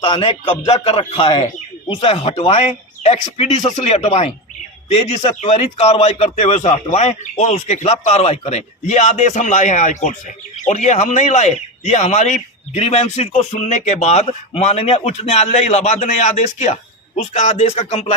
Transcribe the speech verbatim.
सत्ता ने कब्जा कर रखा है उसे हटवाएं, एक्सपीडिशसली हटवाएं, तेजी से त्वरित कार्रवाई करते हुए उसे हटवाएं और उसके खिलाफ कार्रवाई करें। ये आदेश हम लाए हैं हाईकोर्ट से, और ये हम नहीं लाए, ये हमारी ग्रीवेंसेस को सुनने के बाद माननीय उच्च न्यायालय इलाहाबाद ने आदेश किया, उसका आदेश का कंप्लाई